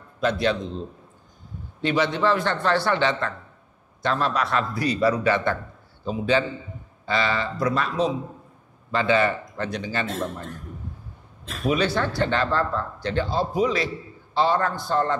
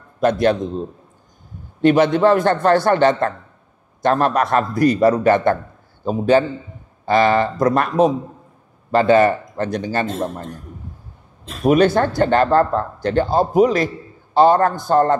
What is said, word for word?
ba'da zuhur. Tiba-tiba Ustadz Faisal datang sama Pak Hamdi baru datang. Kemudian uh, bermakmum pada panjenengan umpamanya. Boleh saja, tidak apa-apa. Jadi oh boleh orang sholat